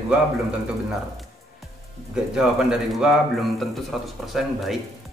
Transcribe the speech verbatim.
gua belum tentu benar. Jawaban dari gua belum tentu seratus persen baik.